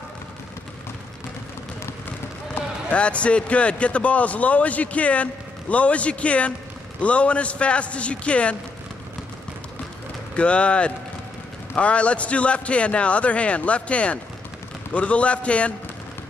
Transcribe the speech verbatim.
That's it, good. Get the ball as low as you can, low as you can, low and as fast as you can. Good. All right, let's do left hand now, other hand, left hand. Go to the left hand.